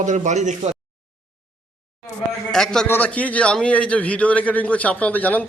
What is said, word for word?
আমাদের বাড়ি দেখতে পাচ্ছি। একটা কথা কি যে আমি এই যে ভিডিও রেকর্ডিং করছি আপনাদের জানান